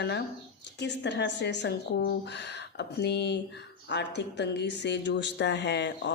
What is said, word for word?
ना किस तरह से शंकु अपनी आर्थिक तंगी से जूझता है